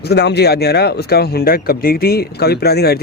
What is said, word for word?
उसका नाम मुझे याद नहीं आ रहा, उसका होंडा कंपनी थी, काफ़ी पुरानी गाड़ी थी।